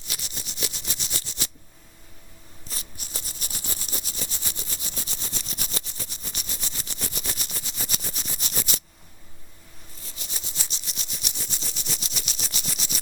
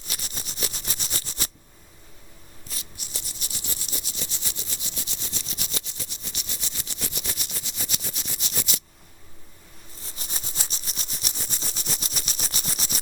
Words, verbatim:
(no speech)